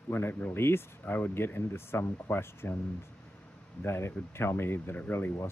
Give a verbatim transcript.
when it released, I would get into some questions that it would tell me that it really wasn't